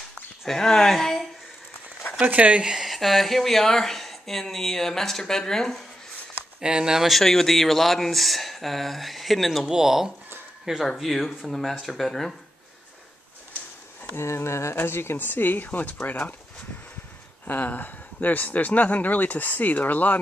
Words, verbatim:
Say hi. Hi. Okay, uh, here we are in the uh, master bedroom, and I'm going to show you the Rolladins uh, hidden in the wall. Here's our view from the master bedroom. And uh, as you can see, oh, it's bright out. Uh, there's there's nothing really to see. The Rolladins